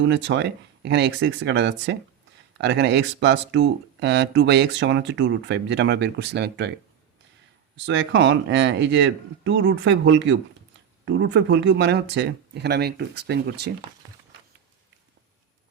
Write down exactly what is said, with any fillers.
দুগুণে ছয়, এখানে এক্স এক্স কাটা যাচ্ছে, আর এখানে x plus two two by x সমান হচ্ছে টু রুট ফাইভ, যেটা আমরা বের করছিলাম একটু আগে। সো এখন এই যে two root five whole cube, two root five whole cube মানে হচ্ছে, এখানে আমি একটু এক্সপ্লেন করছি।